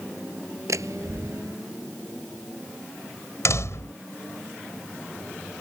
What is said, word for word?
(no speech)